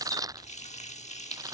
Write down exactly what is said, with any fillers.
(no speech)